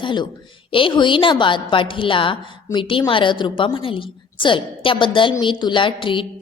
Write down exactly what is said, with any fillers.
झालो. ए होईना बात, पाठीला मिठी मारत रूपा म्हणाली. चल, त्याबद्दल मी तुला ट्रीट